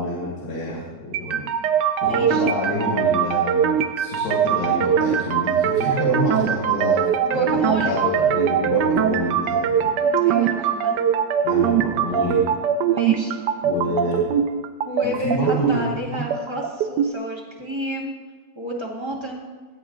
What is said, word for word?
والفراخ ونخش عليهم الصوصات الغريبة بتاعتهم دي، في حاجة لونها أخضر كده جواكامولي. الجواكامولي أيوة جواكامولي. ماشي. و وبيتحط عليها خس وسوار كريم وطماطم.